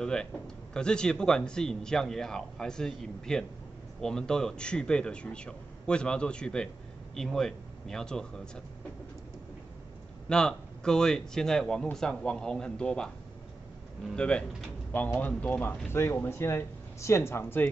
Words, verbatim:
对不对？可是其实不管是影像也好，还是影片，我们都有去背的需求。为什么要做去背？因为你要做合成。那各位现在网络上网红很多吧，嗯、对不对？网红很多嘛，所以我们现在现场这